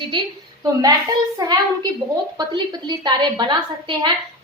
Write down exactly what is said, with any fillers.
तो मेटल्स है उनकी बहुत पतली पतली तारें बना सकते हैं